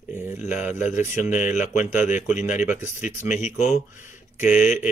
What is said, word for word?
eh, la, la dirección de la cuenta de Culinary Backstreets México, que